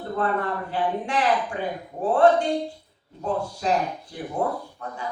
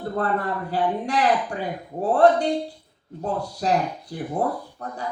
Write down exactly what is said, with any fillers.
Вона вже не приходить, бо в серці Господа